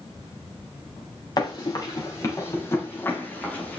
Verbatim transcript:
(no speech)